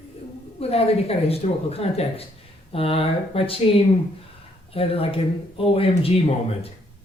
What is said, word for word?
without any kind of historical context, uh, might seem uh, like an O M G moment.